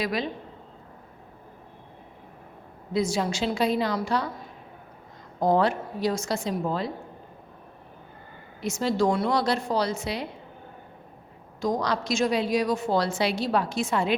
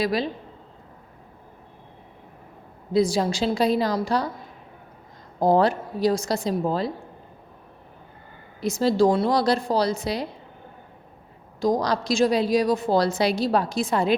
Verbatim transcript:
Table disjunction का ही नाम था और ये उसका सिंबल। इसमें दोनों अगर फॉल्स है तो आपकी जो वैल्यू है वो फॉल्स आएगी, बाकी सारे